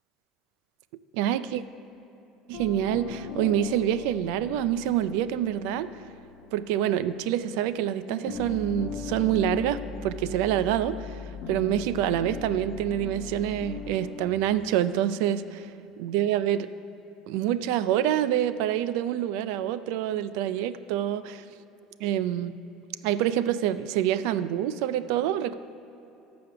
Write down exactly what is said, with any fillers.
Ay, qué genial. Hoy me hice el viaje largo, a mí se me olvida que en verdad, porque bueno, en Chile se sabe que las distancias son, son muy largas porque se ve alargado, pero en México a la vez también tiene dimensiones, es también ancho, entonces debe haber muchas horas de, para ir de un lugar a otro, del trayecto. Em, Ahí, por ejemplo, se, se viaja en bus sobre todo.